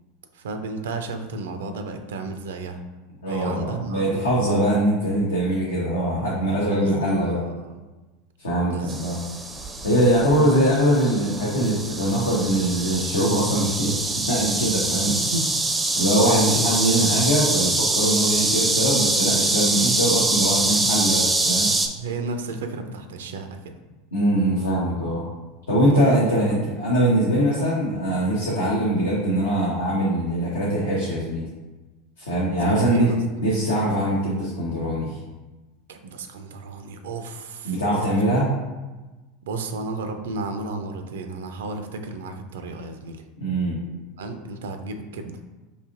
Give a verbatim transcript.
فبنتها شافت الموضوع ده بقت تعمل زيها. هي اه، عندها بقت حافظة بقى ان انت لازم تعملي كده، اه حد مالهاش غير المحل بقى. اه فهمتك اه. هي يعتبر زي اغلب الحاجات اللي بتتناقض بين بين الشعوب اصلا كتير يعني كده فاهم. لو واحد مش حد يعمل حاجة فيفكر إن هو يعمل كده السبب، بس لا السبب مش السبب أصلا، ده واحد يعمل حل بس فاهم. هي نفس الفكرة بتاعت الشقة كده. امم فاهمك اه. طب وأنت أنت أنت أنا بالنسبة لي مثلا، أنا نفسي أتعلم بجد إن أنا أعمل الأكلات الحرشة في البيت فاهم. يعني زي مثلا ايه نف- مثلا؟ نفسي أعرف أعمل كبدة اسكندراني. كبدة اسكندراني اوف. بتعرف تعملها؟ بص انا جربت ان اعملها مرتين، انا هحاول افتكر معاك الطريقة يا زميلي. امم. تمام، انت هتجيب الكبدة،